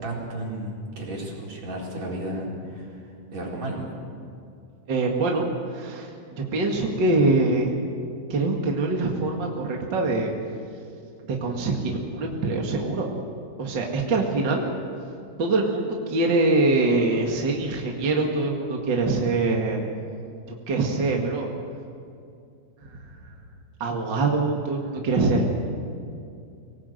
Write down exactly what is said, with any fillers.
tanto en querer solucionarse la vida de algo malo? Eh, bueno, yo pienso que creo que no es la forma correcta de, de conseguir un empleo seguro. O sea, es que al final todo el mundo quiere ser ingeniero, todo el mundo quiere ser, yo qué sé, bro, mm, abogado, todo el mundo quiere ser